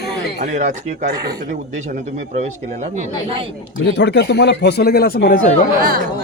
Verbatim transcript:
आणि राजकीय कार्यकर्त्यांनी उद्देशाने तुम्ही प्रवेश केलेला नाही. म्हणजे थोडक्यात तुम्हाला फसवलं गेलं असं म्हणायचं आहे का?